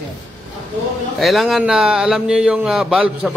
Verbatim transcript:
Kailangan na uh, alam niyo yung uh, valve sa